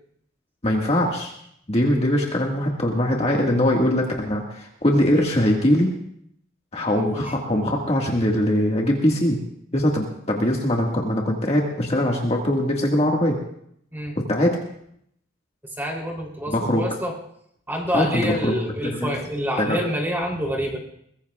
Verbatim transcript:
ما ينفعش. دي دي مش كلام واحد واحد عاقل ان هو يقول لك انا كل قرش هيجيلي هقوم هقوم حاطه عشان ال- اجيب بي سي. يسطا طب طب يسطا ما انا كنت ما انا كنت قاعد بشتغل عشان برضه نفسي اجيب عربيه. امم. كنت عادي بس عادي برضه كنت بصرف، هو بخرج. اصلا عنده اه كنت عقليه بخرج ال- وبجيب الف... لبس. العقليه انا الماليه عنده غريبه.